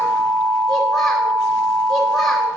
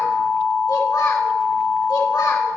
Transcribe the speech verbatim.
(no speech)